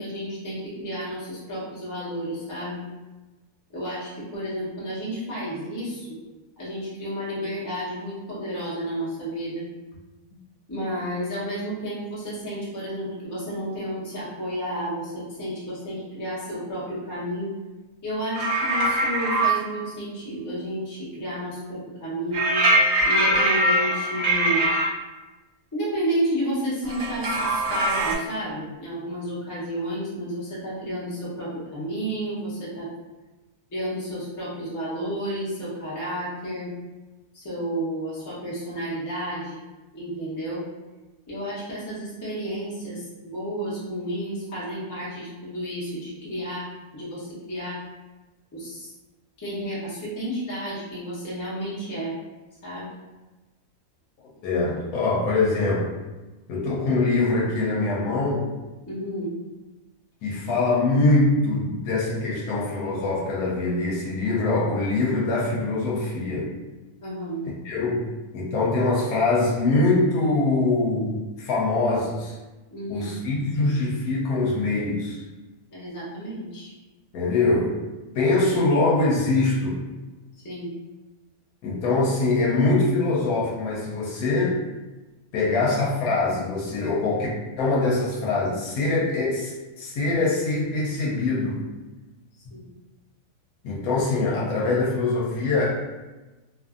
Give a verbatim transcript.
a gente tem que criar nossos próprios valores, sabe? Eu acho que, por exemplo, quando a gente faz isso, a gente cria uma liberdade muito poderosa na nossa vida. Mas ao mesmo tempo você sente, por exemplo, que você não tem onde se apoiar, você sente que você tem que criar seu próprio caminho. E eu acho que isso faz muito sentido, a gente criar nosso próprio caminho, independente, independente de você se sentir assustado, sabe? Em algumas ocasiões, mas você está criando o seu próprio caminho, você está criando seus próprios valores, seu caráter, seu, a sua personalidade, entendeu? Eu acho que essas experiências boas, ruins, fazem parte de tudo isso, de criar, de você criar os, quem é, a sua identidade, quem você realmente é, sabe? Certo. Ó, por exemplo, eu tô com um livro aqui na minha mão Uhum, que fala muito dessa questão filosófica da vida. E esse livro é o livro da filosofia, aham, entendeu? Então tem umas frases muito famosas. Os uhum, fins justificam os meios, é exatamente. entendeu? Penso, logo existo. Sim, Então, assim, é muito filosófico, mas se você pegar essa frase, você, ou qualquer uma dessas frases, ser é, ser é ser percebido. sim, Então, assim, através da filosofia,